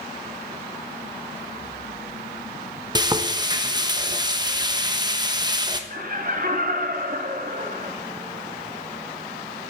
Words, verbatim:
(no speech)